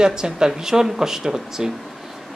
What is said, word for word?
যাচ্ছেন তার ভীষণ কষ্ট হচ্ছে,